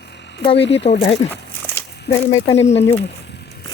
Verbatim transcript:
gawin dito dahil dahil may tanim na nyug.